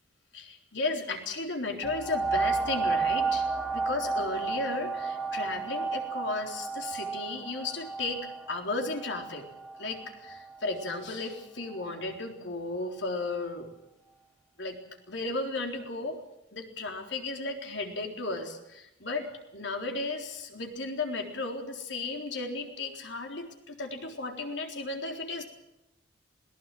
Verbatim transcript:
Yes, actually, the metro is the best thing, right? Because earlier, traveling across the city used to take hours in traffic. Like, for example, if we wanted to go for like wherever we want to go, the traffic is like headache to us. But nowadays, within the metro, the same journey takes hardly to thirty to forty minutes, even though if it is